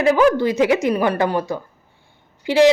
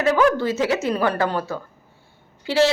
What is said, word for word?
দেবো দুই থেকে তিন ঘন্টা মতো। ফিরে